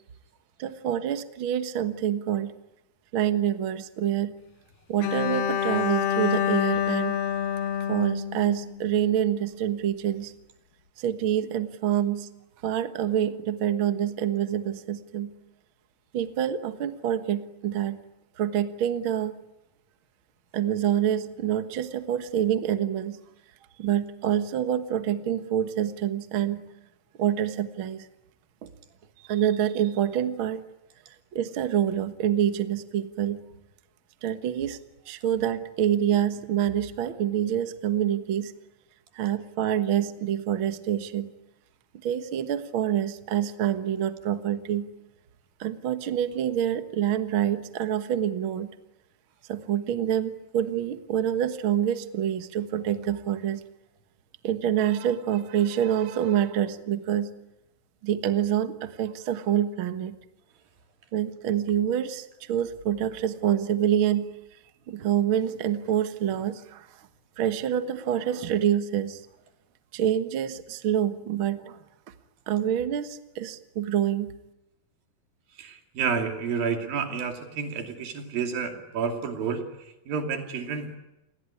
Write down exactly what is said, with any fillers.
The forest creates something called flying rivers, where water vapor travels through the air and falls as rain in distant regions. Cities and farms far away depend on this invisible system. People often forget that protecting the Amazon is not just about saving animals, but also about protecting food systems and water supplies. Another important part is the role of indigenous people. Studies show that areas managed by indigenous communities have far less deforestation. They see the forest as family, not property. Unfortunately, their land rights are often ignored. Supporting them could be one of the strongest ways to protect the forest. International cooperation also matters because the Amazon affects the whole planet. When consumers choose products responsibly and governments enforce laws, pressure on the forest reduces. Change is slow, but awareness is growing. Yeah, you're right. You know, I also think education plays a powerful role. You know, when children